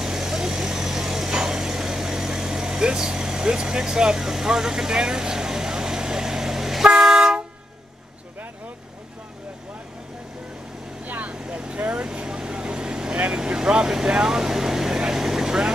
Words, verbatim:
This this picks up the cargo containers. So that hook hooks onto that black connector. Yeah. That carriage, and if you drop it down.